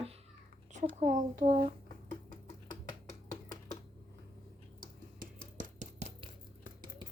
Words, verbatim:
Çok oldu.